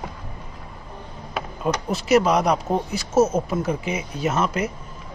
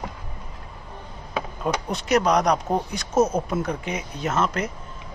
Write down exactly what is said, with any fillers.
और उसके बाद आपको इसको ओपन करके यहाँ पे